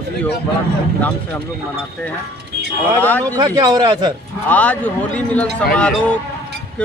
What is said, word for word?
बड़ा धूमधाम से हम लोग मनाते हैं। और आज अनोखा क्या हो रहा है सर? आज होली मिलन समारोह